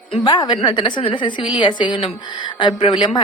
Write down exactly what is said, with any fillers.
va a haber una alteración de la sensibilidad si hay un, un problema